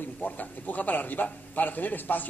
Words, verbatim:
importa, empuja para arriba para tener espacio.